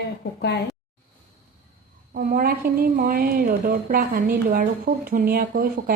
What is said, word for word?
শুকাই অমৰাখিনি মই ৰ'দৰ পৰা আনিলোঁ আৰু খুব ধুনীয়াকৈ শুকাই